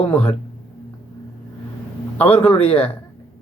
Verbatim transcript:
மகள் அவர்களுடைய